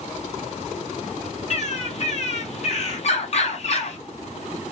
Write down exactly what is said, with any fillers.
(no speech)